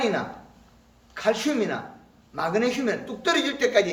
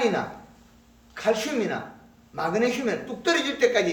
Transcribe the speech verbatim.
이나 칼슘이나 마그네슘이나 뚝 떨어질 때까지